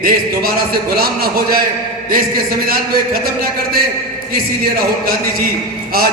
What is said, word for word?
देश दोबारा से गुलाम ना हो जाए, देश के संविधान को खत्म ना कर दे। इसीलिए राहुल गांधी जी आज